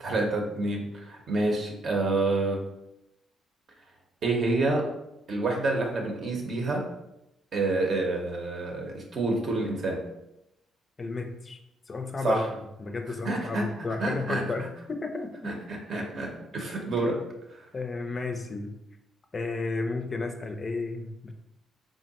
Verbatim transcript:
تلاتة اتنين. ماشي. آه ايه هي الوحدة اللي احنا بنقيس بيها آه آه الطول طول الإنسان؟ المتر. سؤال صعب أوي، صح. بجد سؤال صعب، كنت محتاج أفكر. دورك. آه، ماشي. آه، ممكن أسأل إيه؟